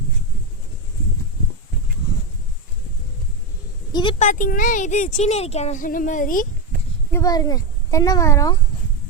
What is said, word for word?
இது பார்த்தீங்கன்னா இது சீனரிக்கான சொன்ன மாதிரி இங்கே பாருங்க தென்னை மரம்